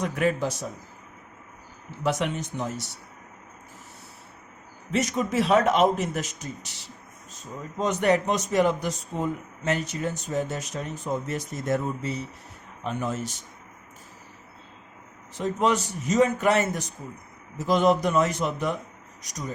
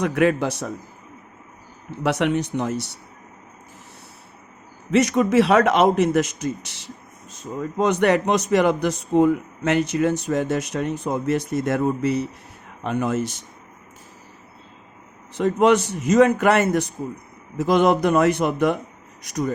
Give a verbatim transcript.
a great bustle. Bustle means noise, which could be heard out in the streets. So it was the atmosphere of the school. Many children were there studying, so obviously there would be a noise. So it was hue and cry in the school because of the noise of the students.